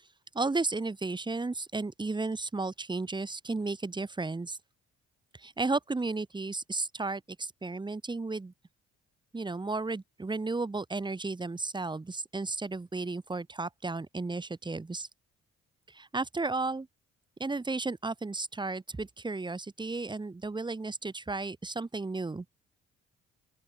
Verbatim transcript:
All these innovations and even small changes can make a difference. I hope communities start experimenting with, you know, more re- renewable energy themselves instead of waiting for top-down initiatives. After all, innovation often starts with curiosity and the willingness to try something new.